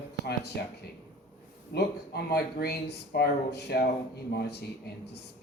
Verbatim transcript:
kaitiaki. Look on my green spiral shell, ye mighty, and despair.